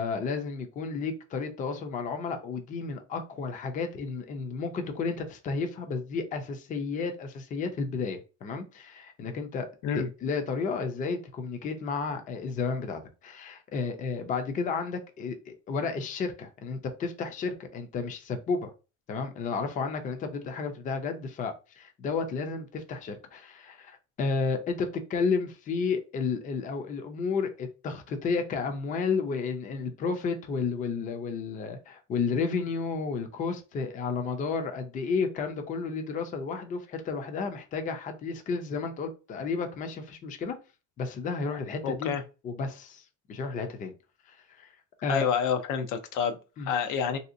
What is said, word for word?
لازم يكون ليك طريقة تواصل مع العملاء، ودي من أقوى الحاجات إن إن ممكن تكون أنت تستهيفها، بس دي أساسيات أساسيات البداية. تمام، إنك أنت امم. تلاقي طريقة إزاي تكومينيكيت مع آه، الزبائن بتاعتك. آه، آه، بعد كده عندك آه، آه، ورق الشركة، إن أنت بتفتح شركة، أنت مش سبوبة. تمام، اللي أعرفه عنك إن أنت بتبدأ حاجة بتبدأها جد، فدوت لازم تفتح شركة. آه، انت بتتكلم في ال ال او الامور التخطيطيه كاموال، والبروفيت وال وال وال والريفينيو والكوست على مدار قد ايه. الكلام ده كله ليه دراسه لوحده في حته لوحدها، محتاجه حد ليه سكيلز زي ما انت قلت قريبك، ماشي مفيش مشكله. بس ده هيروح للحته دي اوكي. وبس، مش هيروح لحته تاني. آه ايوه ايوه فهمتك. طيب م- آه يعني